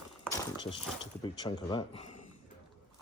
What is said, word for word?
Princess just took a big chunk of that.